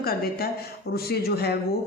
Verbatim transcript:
कर देता है और उससे जो है वो